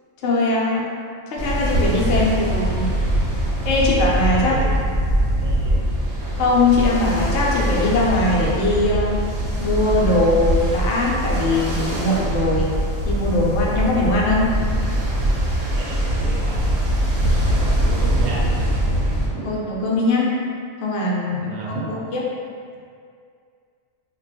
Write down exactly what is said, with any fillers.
저희야 chắc chắn là chị phải đi xem rồi. Ê chị bảo là chắc không, chị đang bảo là chắc chị phải đi ra ngoài để đi uh, mua đồ đã, tại vì muộn rồi, đi mua đồ ăn, em có phải ngoan không? Thôi nấu cơm đi nhá, không là không tiếp.